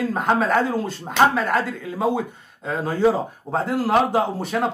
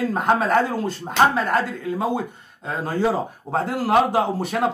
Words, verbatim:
محمد عادل ومش محمد عادل اللي موت نيره. وبعدين النهارده ام شنب